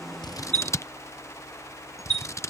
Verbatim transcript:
(no speech)